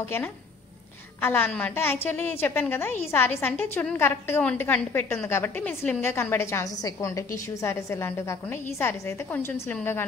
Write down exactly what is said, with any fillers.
ఓకేనా అలా అన్నమాట యాక్చువల్లీ చెప్పాను కదా ఈ సారీస్ అంటే చున్నీ కరెక్ట్గా ఒంటికి అంటి పెట్టుంది కాబట్టి మీరు స్లిమ్గా కనబడే ఛాన్సెస్ ఎక్కువ ఉంటాయి టిష్యూ సారీస్ ఇలాంటివి కాకుండా ఈ సారీస్ అయితే కొంచెం స్లిమ్గా